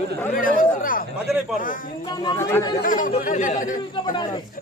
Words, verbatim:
பஜனை பாடுவோம்.